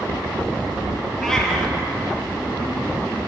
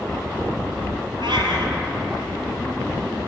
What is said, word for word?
(no speech)